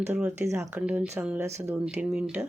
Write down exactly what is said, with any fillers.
नंतर वरती झाकण ठेवून चांगलं असं दोन तीन मिनटं